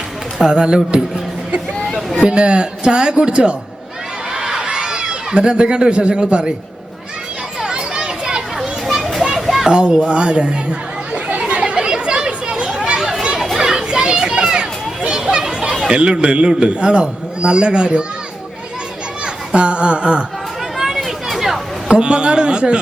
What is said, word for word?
ആ നല്ല കുട്ടി. പിന്നെ ചായ കുടിച്ചോ? എന്നിട്ട് എന്തൊക്കെയുണ്ട് വിശേഷങ്ങൾ പറയും. ഓ അതെ എല്ലാം ഉണ്ട് എല്ലാം ഉണ്ട് ആണോ? നല്ല കാര്യം. ആ ആ ആ കൊമ്പങ്ങാട് വിശേഷം.